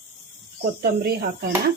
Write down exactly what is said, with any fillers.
ಕೊತ್ತಂಬರಿ ಹಾಕೋಣ.